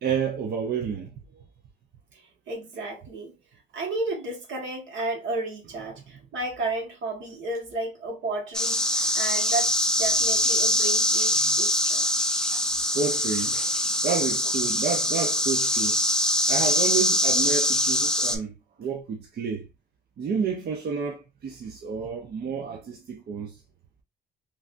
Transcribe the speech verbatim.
air overwhelming. Exactly. I need a disconnect and a recharge. My current hobby is like a pottery, and that's definitely a great way to de-stress. Poetry, that's a cool that's that's so true. I have always admired people who can work with clay. Do you make functional pieces or more artistic ones?